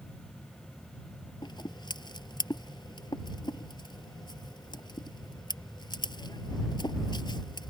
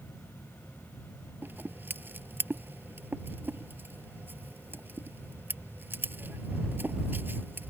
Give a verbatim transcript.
(no speech)